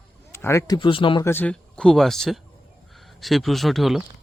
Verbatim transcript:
আরেকটি প্রশ্ন আমার কাছে খুব আসছে, সেই প্রশ্নটি হলো